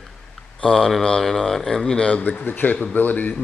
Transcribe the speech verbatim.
on and on and on. And you know, the, the capability